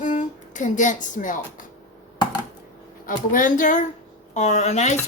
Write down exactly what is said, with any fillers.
condensed milk. A blender or an ice